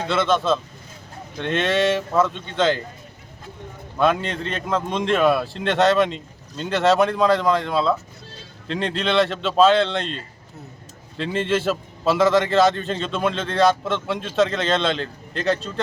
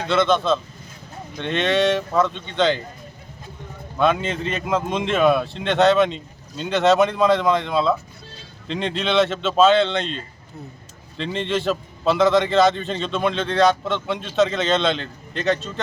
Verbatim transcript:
धरत असाल तर हे फार चुकीचं आहे। माननीय श्री एकनाथ मुंदे शिंदे साहेबांनी मिंदे साहेबांनीच म्हणायचं म्हणायचं मला त्यांनी दिलेला शब्द पाळलेला नाही आहे। त्यांनी जे शब्द पंधरा तारखेला अधिवेशन घेतो म्हटले होते ते आज परत पंचवीस तारखेला घ्यायला लागले, हे काय चिवट्या